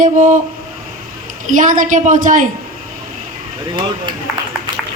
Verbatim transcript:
वो यहाँ तक के पहुँचाए।